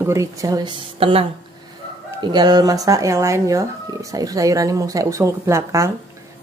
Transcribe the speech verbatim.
Gurija wis tenang, tinggal masak yang lain ya. Sayur-sayuran ini mau saya usung ke belakang.